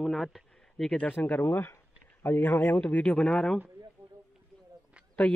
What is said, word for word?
नाथ जी के दर्शन करूँगा। और यहाँ आया हूँ तो वीडियो बना रहा हूँ। तो